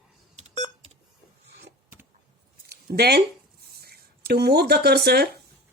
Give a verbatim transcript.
Then to move the cursor,